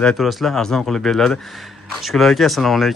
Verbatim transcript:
Aytaverasizlar, arzon qilib beriladi. Shukrlar aka, assalomu alaykum.